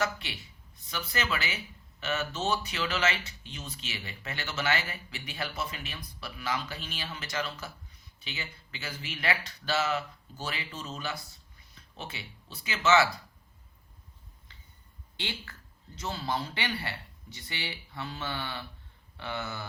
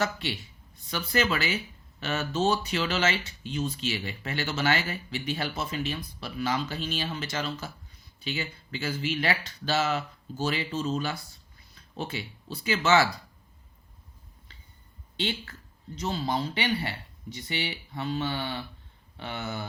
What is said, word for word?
तक के सबसे बड़े दो थियोडोलाइट यूज किए गए। पहले तो बनाए गए with the help of Indians, पर नाम कहीं नहीं है हम बेचारों का, ठीक है, because we let the Gore to rule us. Okay, उसके बाद एक जो माउंटेन है जिसे हम आ, आ,